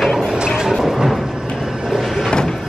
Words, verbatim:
(no speech)